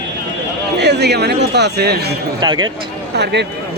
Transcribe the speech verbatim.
মানে কত আছে টার্গেট টার্গেট